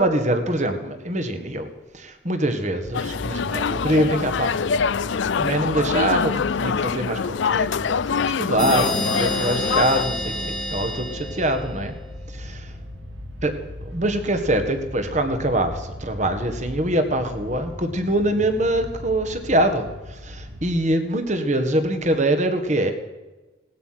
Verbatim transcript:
a dizer, por exemplo, imagine eu, muitas vezes, queria brincar para a também não me deixava, porque me fazia mais coisas. Claro, não ia de casa, não sei o quê, ficava todo chateado, não é? Mas o que é certo é que depois, quando acabava-se o trabalho, assim, eu ia para a rua, continuo na mesma chateado. E muitas vezes a brincadeira era o quê?